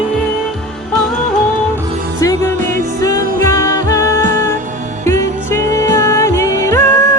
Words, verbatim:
지금 이 순간